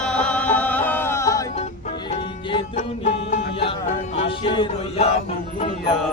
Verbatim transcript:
এই যে দুনিয়া আসে রইয়া